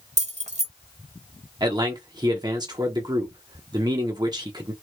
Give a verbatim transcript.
At length he advanced toward the group, the meaning of which he could